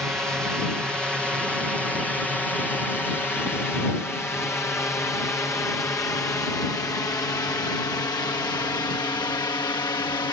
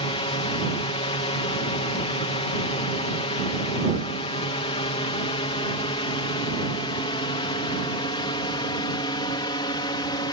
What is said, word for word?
(no speech)